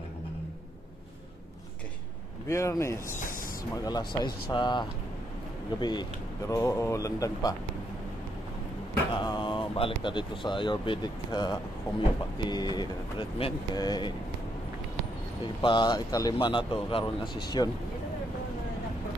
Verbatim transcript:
Okay. Biyernes, mag alas sais sa gabi, pero landag pa. Uh, balik na dito sa Ayurvedic uh, homeopathy treatment kay pa ikalima na to karon nga sesyon.